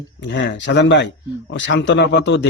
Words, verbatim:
হ্যাঁ শাহজাহান ভাই ও সান্ত্বনার পর তো